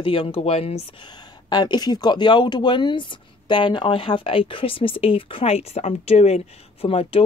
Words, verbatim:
the younger ones. Um, if you've got the older ones, then I have a Christmas Eve crate that I'm doing for my daughter.